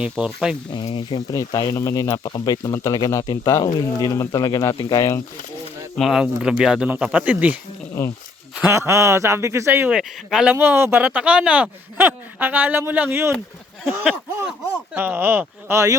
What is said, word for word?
four five. Eh syempre tayo naman eh napakabait naman talaga natin tao eh. Hindi naman talaga natin kayang mga grabyado ng kapatid eh. Oh. Sabi ko sa iyo eh. Akala mo barat ako no? Akala mo lang yun. Oo. Oh, oh, oh.